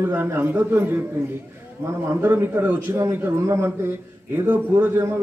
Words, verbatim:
అందరితో చెప్పింది మనం అందరం ఇక్కడ వచ్చినాం, ఇక్కడ ఉన్నామంటే ఏదో పూర్వజన్మ